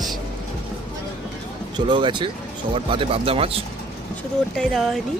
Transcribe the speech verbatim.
চলেও গেছে সবার পাতে পাবদা মাছ, শুধু ওটাই দেওয়া হয়নি।